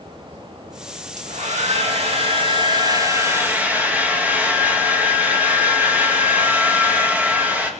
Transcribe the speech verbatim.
(no speech)